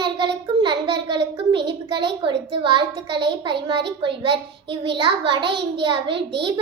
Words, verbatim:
உறவினர்களுக்கும் நண்பர்களுக்கும் இனிப்புகளை கொடுத்து வாழ்த்துக்களை பரிமாறிக்கொள்வர். இவ்விழா வட இந்தியாவில் தீப